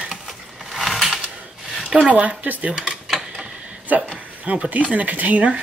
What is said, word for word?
Don't know why, just do. So, I'll put these in a container.